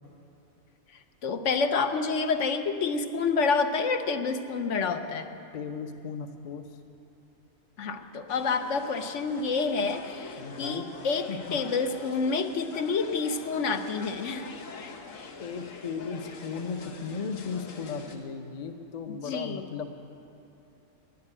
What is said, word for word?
तो पहले तो आप मुझे ये बताइए कि टी स्पून बड़ा होता है या टेबल स्पून बड़ा होता है। Table spoon of course. हाँ, तो अब आपका क्वेश्चन ये है कि एक टेबल स्पून में कितनी टी स्पून आती हैं। एक टेबल स्पून में कितनी टी स्पून आती है, ये तो बड़ा जी। मतलब